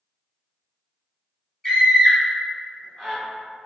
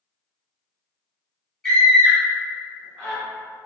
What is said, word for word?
(no speech)